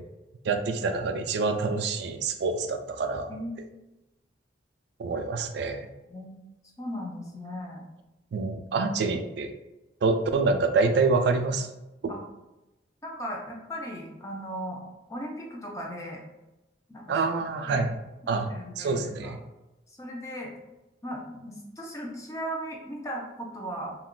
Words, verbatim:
やってきた中で一番楽しいスポーツだったかなって思いますね。そうなんですね。うん、アーチェリーってど、どんなんか大体わかります？あ、なんかやっぱりあのオリンピックとかでなんかそうああー、はい。あ、出てるじゃそうですね。ないですか。それで、まあ、ずっとする試合を見、見たことは